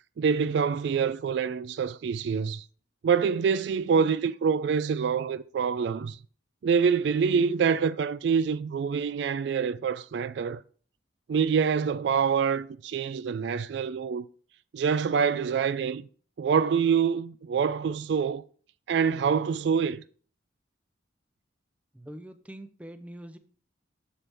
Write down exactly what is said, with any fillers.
they become fearful and suspicious. But if they see positive progress along with problems, they will believe that the country is improving and their efforts matter. Media has the power to change the national mood just by deciding what do you what to show and how to show it. Do you think paid news